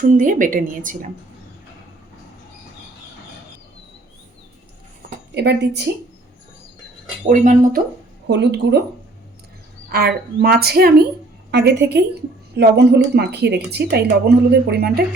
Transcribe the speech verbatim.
রসুন দিয়ে বেটে নিয়েছিলাম। এবার দিচ্ছি পরিমাণ মতো হলুদ গুঁড়ো, আর মাছে আমি আগে থেকেই লবণ হলুদ মাখিয়ে রেখেছি, তাই লবণ হলুদের পরিমাণটা